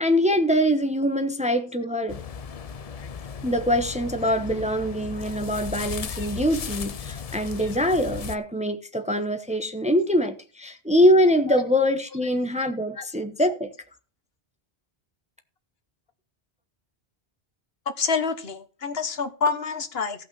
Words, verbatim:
And yet, there is a human side to her. The questions about belonging and about balancing duty and desire that makes the conversation intimate, even if the world she inhabits is epic. Absolutely. And the Superman strikes